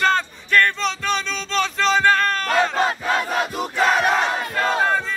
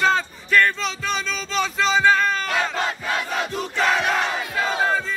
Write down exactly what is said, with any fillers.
Quem votou no Bolsonaro é pra casa do caralho!